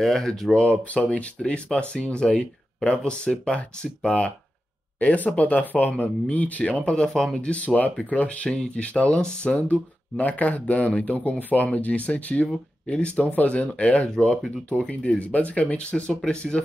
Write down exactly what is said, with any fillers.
airdrop, somente três passinhos aí para você participar. Essa plataforma Mint é uma plataforma de swap cross-chain que está lançando na Cardano. Então, como forma de incentivo, eles estão fazendo airdrop do token deles. Basicamente, você só precisa